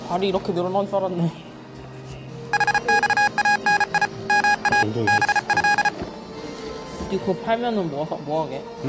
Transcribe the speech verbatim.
발이 이렇게 늘어난 줄 알았네. 엉덩이 헬스. 니 그거 팔면은 뭐, 뭐 하게? 응?